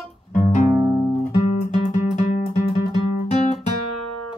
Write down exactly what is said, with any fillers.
(no speech)